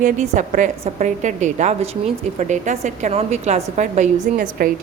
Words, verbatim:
Clearly separa- separated data, which means if a data set cannot be classified by using a straight